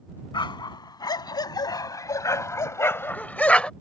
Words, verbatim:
(no speech)